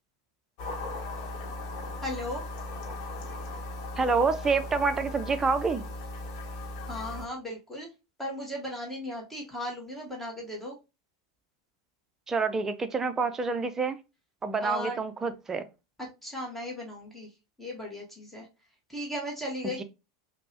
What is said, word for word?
Hello. Hello, सेब टमाटर की सब्जी खाओगे? हाँ हाँ बिल्कुल। पर मुझे बनानी नहीं आती, खा लूंगी मैं, बना के दे दो। चलो ठीक है, किचन में पहुंचो जल्दी से। और बनाओगे आ, तुम खुद से? अच्छा मैं ही बनाऊंगी। ये बढ़िया चीज है। ठीक है मैं चली गई। जी।